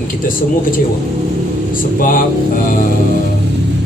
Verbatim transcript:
Kita semua kecewa sebab uh,